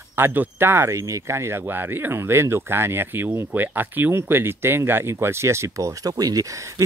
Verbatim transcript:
adottare i miei cani da guardia. Io non vendo cani a chiunque, a chiunque li tenga in qualsiasi posto, quindi